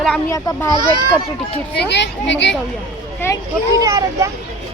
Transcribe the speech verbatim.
तर आम्ही आता बाहेर वेट करतो तिकीट. जाऊया. थँक्यू.